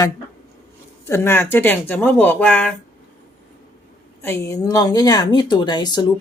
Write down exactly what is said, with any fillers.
อันน่าเจ๊แดงจะมาบอกว่าไอ้น้องย่าๆมีตัวใดสรุป